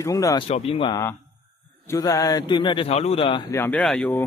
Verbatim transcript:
中的小宾馆啊，就在对面这条路的两边啊，有